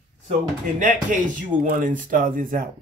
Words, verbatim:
So in that case, you would want to install this out.